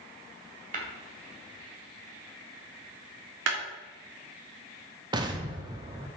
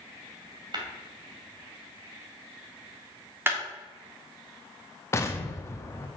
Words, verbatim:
(no speech)